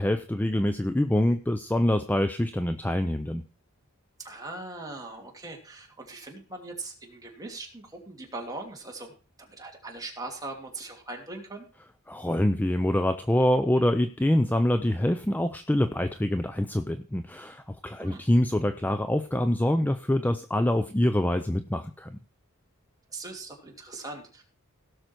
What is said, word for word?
helft regelmäßige Übungen, besonders bei schüchternen Teilnehmenden. Ah, okay. Und wie findet man jetzt in gemischten Gruppen die Balance? Also, damit halt alle Spaß haben und sich auch einbringen können? Rollen wie Moderator oder Ideensammler, die helfen auch stille Beiträge mit einzubinden. Auch kleine Cool. Teams oder klare Aufgaben sorgen dafür, dass alle auf ihre Weise mitmachen können. Das ist doch interessant.